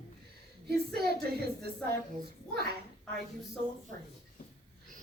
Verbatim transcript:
He said to his disciples, "Why are you so afraid?